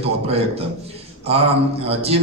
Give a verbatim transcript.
этого проекта. А тем